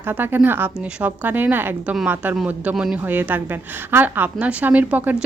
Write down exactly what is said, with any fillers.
টাকা থাকে না, আপনি সব কারণে না একদম মাথার মধ্যমণি হয়ে থাকবেন। আর আপনার স্বামীর পকেট